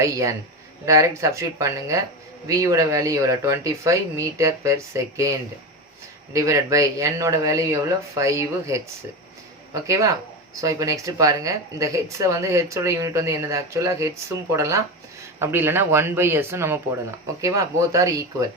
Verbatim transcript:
IN direct substitute பண்ணுங்கள். வியோட value எவ்வளோ twenty five metre per second divided by என்னோட value எவ்வளோ ஃபைவ் ஹெட்ஸு. ஓகேவா? ஸோ இப்போ நெக்ஸ்ட்டு பாருங்கள், இந்த ஹெட்ஸை வந்து ஹெட்ஸோட யூனிட் வந்து என்னது, ஆக்சுவலாக ஹெட்ஸும் போடலாம், அப்படி இல்லைனா ஒன் பை எஸ்ஸும் நம்ம போடலாம். ஓகேவா? Both are equal.